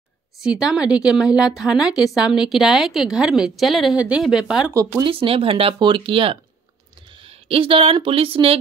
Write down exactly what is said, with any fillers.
सीतामढ़ी के महिला थाना के सामने किराए के घर में चल रहे देह व्यापार को पुलिस ने भंडाफोड़ किया। इस दौरान पुलिस ने